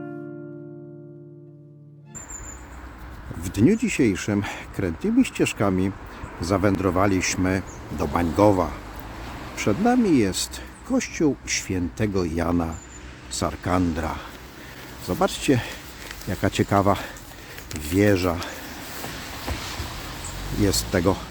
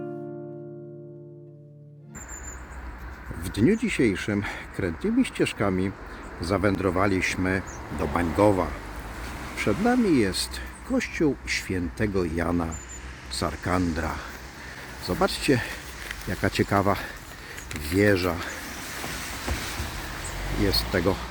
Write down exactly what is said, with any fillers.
W dniu dzisiejszym krętymi ścieżkami zawędrowaliśmy do Bańgowa. Przed nami jest kościół świętego Jana z Arkandra. Zobaczcie, jaka ciekawa wieża jest tego